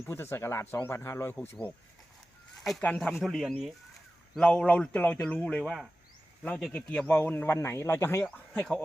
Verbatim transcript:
พุทธศักราชสองพันห้าร้อยหกสิบหกไอ้การทำทุเรียนนี้เราเราเราจะรู้เลยว่าเราจะเก็บเกี่ยววันวันไหนเราจะให้ให้เขา